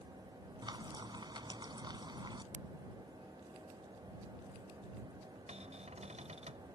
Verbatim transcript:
(no speech)